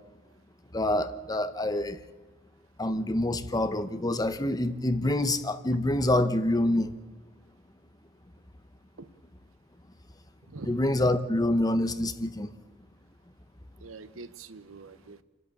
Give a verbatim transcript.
that that I am the most proud of, because I feel it, it brings it brings out the real me. It brings out the real me, honestly speaking. Yeah, I get you, bro. I get